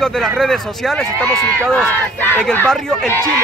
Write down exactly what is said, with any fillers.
de las redes sociales, estamos ubicados en el barrio El Chile.